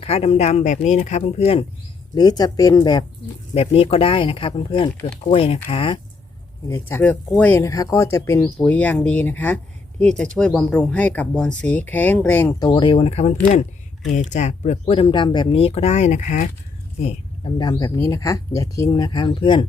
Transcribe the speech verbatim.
ขาดำๆแบบนี้นะคะเพื่อนๆหรือจะเป็นแบบแบบนี้ก็ได้นะคะเพื่อนๆเปลือกกล้วยนะคะเนี่ยจ้ะเปลือกกล้วยนะคะก็จะเป็นปุ๋ยอย่างดีนะคะที่จะช่วยบำรุงให้กับบอนสีแข็งแรงโตเร็วนะคะเพื่อนๆเนี่ยจ้ะเปลือกกล้วยดำๆแบบนี้ก็ได้นะคะนี่ดำๆแบบนี้นะคะอย่าทิ้งนะคะเพื่อน